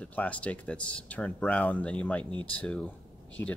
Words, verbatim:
plastic that's turned brown, then you might need to heat it